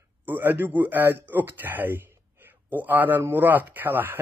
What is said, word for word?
oo adigu aad og tahay oo aanan muraad ka lahayn